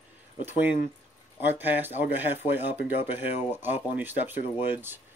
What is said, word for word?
between our pass, I'll go halfway up and go up a hill, up on these steps through the woods,